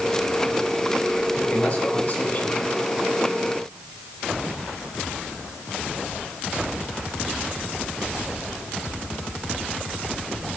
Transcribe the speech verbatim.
masuk ke sini.